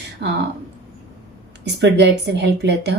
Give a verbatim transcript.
spirit guide से help लेते हो